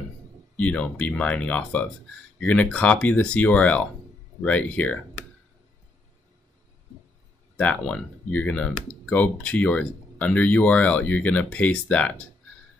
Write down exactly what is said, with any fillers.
you know, be mining off of. You're going to copy this U R L right here. That one. You're going to go to yours. Under U R L, you're going to paste that.